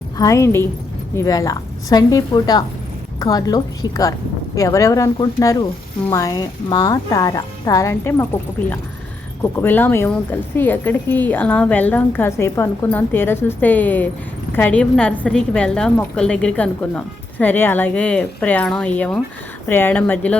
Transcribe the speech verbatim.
Hi అండి, ఈవేళ Sunday పూట కార్లో షికార్. ఎవరెవరు అనుకుంటున్నారు? మా మా తార తార అంటే మా కుక్కపిల్ల కుక్కపిల్ల మేము కలిసి ఎక్కడికి అలా వెళ్దాం కాసేపు అనుకున్నాం. తీరా చూస్తే కడియం నర్సరీకి వెళ్దాం మొక్కల దగ్గరికి అనుకున్నాం. సరే అలాగే ప్రయాణం అయ్యాము. ప్రయాణం మధ్యలో